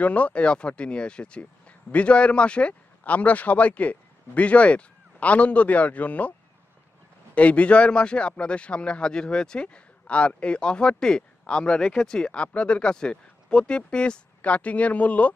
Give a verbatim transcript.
জন্য এই অফারটি নিয়ে এসেছি। বিজয়ের মাসে আমরা সবাইকে বিজয়ের আনন্দ দেওয়ার জন্য এই বিজয়ের মাসে আপনাদের সামনে হাজির হয়েছি। আর এই অফারটি আমরা রেখেছি আপনাদের কাছে প্রতি পিস কাটিংয়ের মূল্য